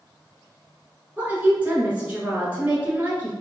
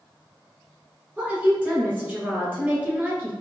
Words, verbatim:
What have you done, Mister Gerard, to make him like you